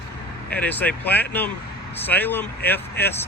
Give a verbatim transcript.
It is a Platinum Salem F S